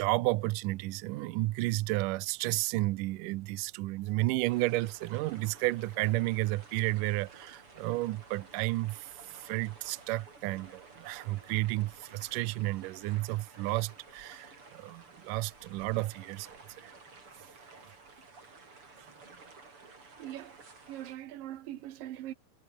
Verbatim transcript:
job opportunities, you know, increased uh, stress in the in these students. Many young adults, you know, describe the pandemic as a period where, uh, uh, but time felt stuck and uh, creating frustration and a sense of lost, uh, lost a lot of years, I would say. Yeah, you're right. A lot of people felt very